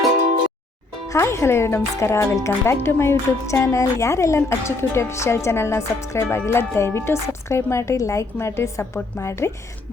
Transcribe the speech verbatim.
Hi hello ನಮಸ್ಕಾರ, welcome back to my YouTube channel. ಯಾರೆಲ್ಲ ಅಚ್ಚು ಕ್ಯೂಟಿ ಅಫಿಷಿಯಲ್ ಚಾನಲ್ನ ಸಬ್ಸ್ಕ್ರೈಬ್ ಆಗಿಲ್ಲ ದಯವಿಟ್ಟು ಸಬ್ಸ್ಕ್ರೈಬ್ ಮಾಡಿರಿ, ಲೈಕ್ ಮಾಡಿರಿ, ಸಪೋರ್ಟ್ ಮಾಡಿರಿ.